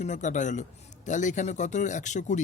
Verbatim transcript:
শূন্য কাটা গেল, তাহলে এখানে কত একশো কুড়ি।